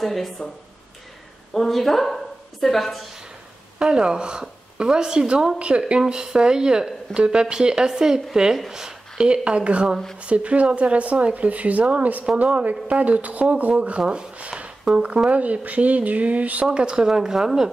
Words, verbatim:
Intéressant. On y va? C'est parti. Alors, voici donc une feuille de papier assez épais et à grains. C'est plus intéressant avec le fusain, mais cependant avec pas de trop gros grains. Donc moi j'ai pris du cent quatre-vingts grammes.